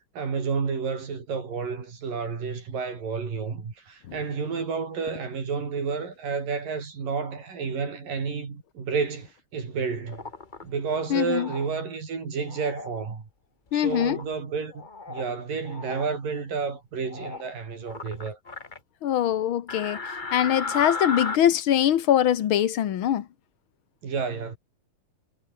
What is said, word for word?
Amazon rivers is the world's largest by volume. And you know about uh, Amazon river uh, that has not even any bridge is built because uh, Mm-hmm. river is in zigzag form. So Mm-hmm. the build, yeah, they never built a bridge in the Amazon river. Oh, okay. And it has the biggest rainforest basin, no? Yeah, yeah.